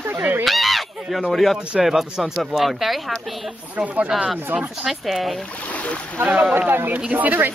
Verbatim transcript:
Okay. Fiona, what do you have to say about the sunset vlog? I'm very happy. Um, it's a nice day. Um, you can see the race.